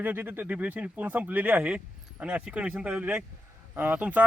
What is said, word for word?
Depression पूर्ण संपलेली आहे आणि अशी कंडिशन झालेली आहे. तुमचा